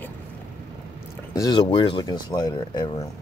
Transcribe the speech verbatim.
This is the weirdest looking slider ever.